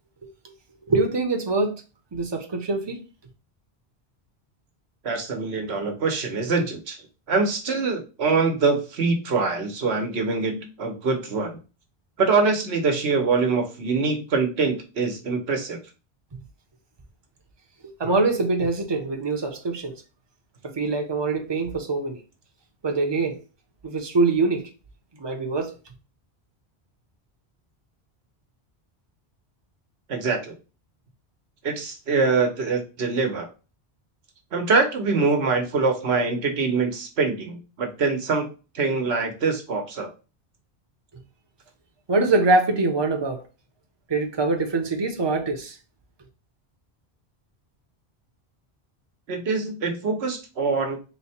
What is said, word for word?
Do you think it's worth the subscription fee? That's the million dollar question, isn't it? I'm still on the free trial, so I'm giving it a good run. But honestly, the sheer volume of unique content is impressive. I'm always a bit hesitant with new subscriptions. I feel like I'm already paying for so many. But again, if it's truly unique, it might be worth it. Exactly. It's uh, the dilemma. I'm trying to be more mindful of my entertainment spending, but then something like this pops up. What is the graffiti one about? Did it cover different cities or artists? It is it focused on